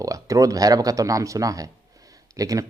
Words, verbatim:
होगा। क्रोध भैरव का तो नाम सुना है, लेकिन